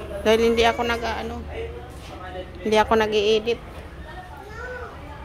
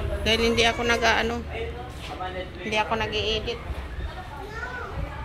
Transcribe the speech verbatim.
Dahil hindi ako nag-ano, hindi ako nag-i-edit.